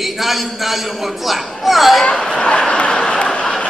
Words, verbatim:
Now you, now you don't want to clap. All right.